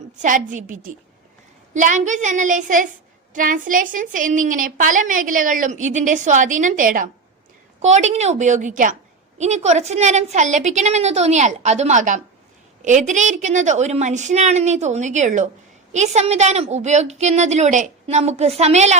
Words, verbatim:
Chat G P T. Language അനലൈസേഴ്സ്, translations എന്നിങ്ങനെ പല മേഖലകളിലും ഇതിന്റെ സ്വാധീനം തേടാം. കോഡിങ്ങിന് ഉപയോഗിക്കാം. ഇനി കുറച്ചു നേരം സല്ലപിക്കണമെന്ന് തോന്നിയാൽ അതുമാകാം. എതിരെയിരിക്കുന്നത് ഒരു മനുഷ്യനാണെന്നേ തോന്നുകയുള്ളൂ. ഈ സംവിധാനം ഉപയോഗിക്കുന്നതിലൂടെ നമുക്ക് സമയ